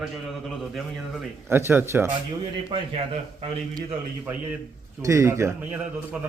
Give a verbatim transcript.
ਚੌਦਾਂ ਕਿਲੋ ਦੁੱਧ ਆ ਮਈਆਂ ਦਾ ਥੱਲੇ। ਅੱਛਾ ਅੱਛਾ ਹਾਂਜੀ ਉਹ ਵੀ ਅਜੇ ਭਾਵੇਂ ਸ਼ਾਇਦ ਅਗਲੀ ਵੀਡੀਓ ਤੋਂ ਅਗਲੀ ਚ ਪਾਈ ਅਜੇ। ਠੀਕ ਹੈ ਮਈਆਂ ਦਾ ਦੁੱਧ